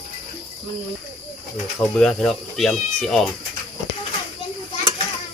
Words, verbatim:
เขาเบื่อพี่น้องเตรียมสีอ่อม